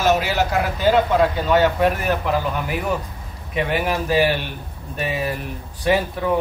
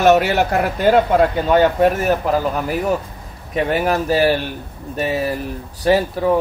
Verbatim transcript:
A la orilla de la carretera para que no haya pérdida para los amigos que vengan del, del centro.